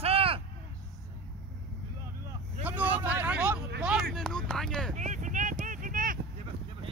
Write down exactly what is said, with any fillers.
her! Kom nu op, drenge! Kom nu, drenge!